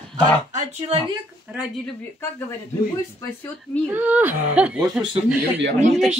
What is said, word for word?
Да. А, а человек да. ради любви, как говорят, любовь спасет мир. А, любовь спасет мир, верно.